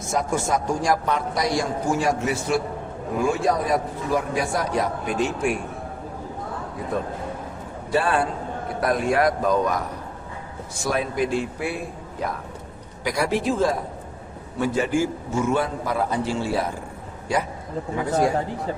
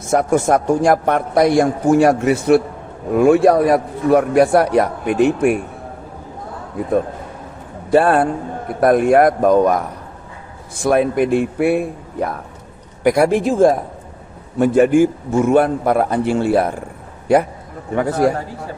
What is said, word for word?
Satu-satunya partai yang punya grassroots loyalnya luar biasa ya P D I P gitu. Dan kita lihat bahwa selain P D I P ya P K B juga menjadi buruan para anjing liar ya. Terima kasih ya.